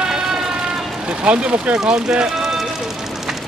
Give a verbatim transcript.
가운데 볼게요, 가운데.